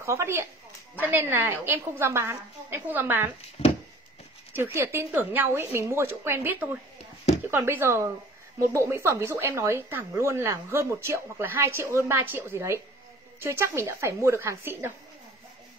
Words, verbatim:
khó phát hiện, cho nên là em không dám bán, em không dám bán. Trừ khi là tin tưởng nhau ấy, mình mua chỗ quen biết thôi. Chứ còn bây giờ một bộ mỹ phẩm ví dụ em nói thẳng luôn là hơn một triệu hoặc là hai triệu, hơn ba triệu gì đấy, chưa chắc mình đã phải mua được hàng xịn đâu.